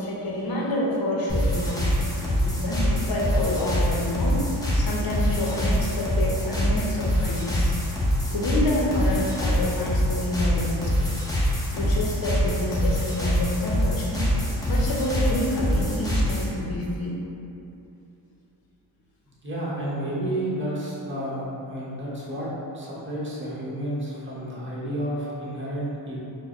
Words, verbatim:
like a reminder of our shopping habits. When we buy for our home, sometimes we unexpected and unexpected. The winter months are the ones we know, which is the business necessary temperature, much about the becoming each time we feel. Yeah, and maybe that's the I mean that's what separates uh, humans from the idea of inherent